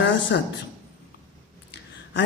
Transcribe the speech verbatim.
Arasat.